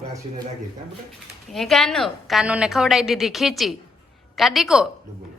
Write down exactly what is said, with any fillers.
કાશીને રાખી કા બેટા હે કાનો કાનો ને ખવડાવી દીધી ખીચી કાદીકો